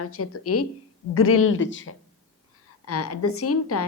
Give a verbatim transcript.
છે તો એ ગ્રિલ્ડ છે. At the same time